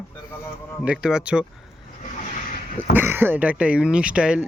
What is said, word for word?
দেখতে পাচ্ছ এটা একটা ইউনিক স্টাইল